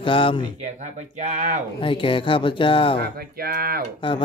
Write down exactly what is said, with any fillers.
กรรมให้แก่ข้าพเจ้าให้แก่ข้าพเจ้าข้าพเจ้า